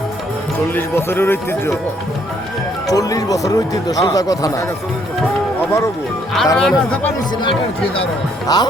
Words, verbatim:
চল্লিশ বছরের ঐতিহ্য, চল্লিশ বছরের ঐতিহ্য, সোজা কথা না। তার মানে